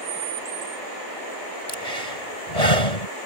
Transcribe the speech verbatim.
(no speech)